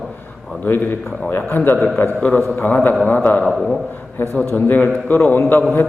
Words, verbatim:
어, 너희들이 약한 자들까지 끌어서 강하다 강하다라고 해서 전쟁을 끌어온다고 해도